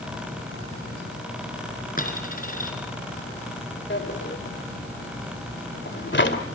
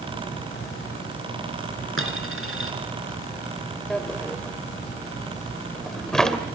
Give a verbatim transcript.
(no speech)